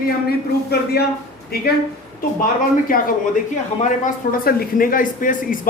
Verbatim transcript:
हमने प्रूव कर दिया, ठीक है। तो बार बार मैं क्या करूंगा, देखिए हमारे पास थोड़ा सा लिखने का स्पेस इस बार